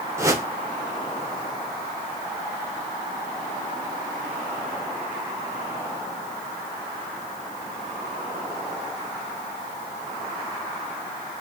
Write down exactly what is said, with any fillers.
(no speech)